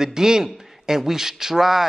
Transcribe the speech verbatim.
the deen, and we strive